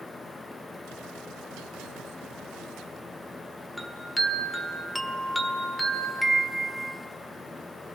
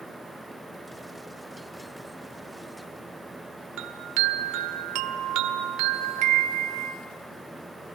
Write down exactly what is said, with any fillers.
(no speech)